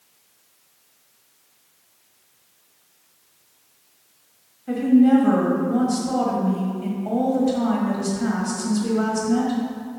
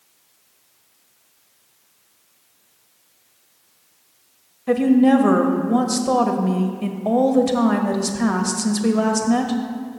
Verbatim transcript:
Have you never once thought of me in all the time that has passed since we last met?